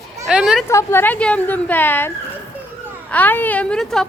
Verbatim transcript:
Ömür'ü toplara gömdüm ben. Ay Ömür'ü top